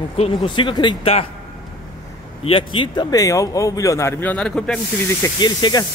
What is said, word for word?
Não consigo acreditar. E aqui também, ó, ó o milionário. O milionário, quando pega um serviço desse aqui, ele chega